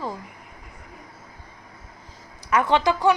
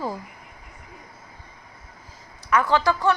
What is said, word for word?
আর কতক্ষণ